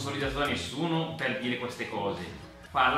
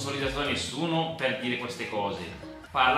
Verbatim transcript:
solizzato da nessuno per dire queste cose. Parla